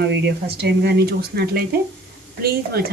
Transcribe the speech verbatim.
video first time గానీ చూసినట్లయితే please